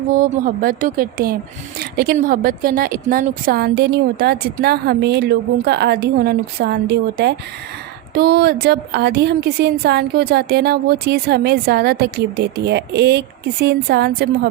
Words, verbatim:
वो मोहब्बत तो करते हैं, लेकिन मोहब्बत करना इतना नुकसानदेह नहीं होता जितना हमें लोगों का आदी होना नुकसानदेह होता है। तो जब आदी हम किसी इंसान के हो जाते हैं ना, वो चीज़ हमें ज़्यादा तकलीफ़ देती है। एक किसी इंसान से मोहब्बत